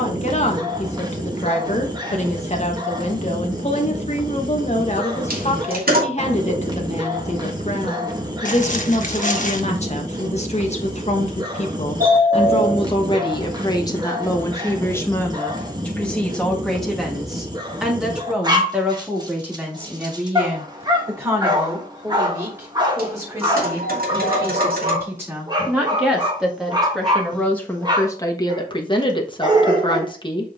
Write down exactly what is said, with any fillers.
Get on," he said to the driver, putting his head out of the window, and pulling a three rouble note out of his pocket, he handed it to the man as he looked round. This was not so easy a matter, for the streets were thronged with people, and Rome was already a prey to that low and feverish murmur which precedes all great events. And at Rome there are four great events in every year: the Carnival, Holy Week, Corpus Christi, and the Feast of Saint Peter. Not guessed that that expression arose from the first idea that presented itself to Vronsky.